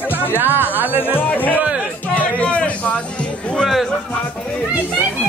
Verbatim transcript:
Ja, alle sind cool. Cool.